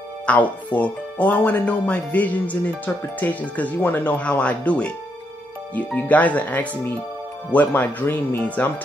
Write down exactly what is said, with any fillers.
out for, oh, I want to know my visions and interpretations, because you want to know how I do it. You, you guys are asking me what my dream means. I'm